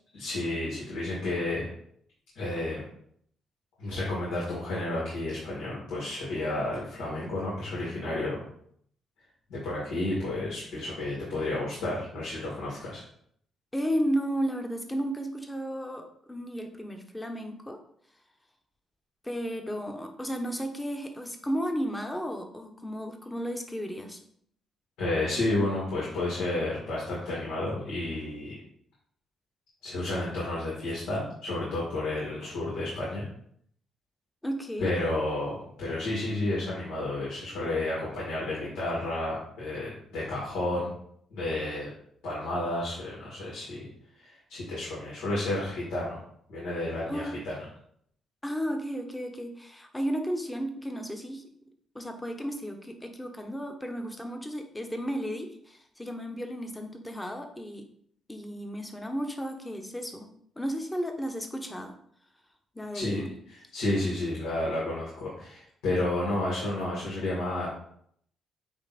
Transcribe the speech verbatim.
Si, si tuviese que eh, recomendarte un género aquí español, pues sería el flamenco, ¿no? Que es originario de por aquí, pues pienso que te podría gustar. No sé si lo conozcas. Eh, no, la verdad es que nunca he escuchado ni el primer flamenco, pero, o sea, no sé qué, ¿es como animado o, o cómo, cómo lo describirías? Eh, sí, bueno, pues puede ser bastante animado y se usa en entornos de fiesta, sobre todo por el sur de España. Ok, Pero, pero sí, sí, sí, es animado. eh, Se suele acompañar de guitarra, eh, de cajón, de palmadas, eh, no sé si, si te suene. Suele ser gitano, viene de la etnia oh, gitana. ah, ok, ok, ok. Hay una canción que no sé si, o sea, puede que me esté equi- equivocando, pero me gusta mucho, se- es de Melody, se llama Un violinista en tu tejado y, y me suena mucho a que es eso. No sé si la, la has escuchado, la de... Sí, sí, sí, sí, la, la conozco. Pero no, eso no, eso sería más.